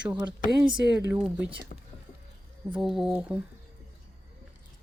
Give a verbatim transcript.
що гортензія любить вологу.